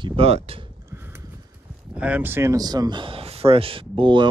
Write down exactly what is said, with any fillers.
But I am seeing some fresh bull elk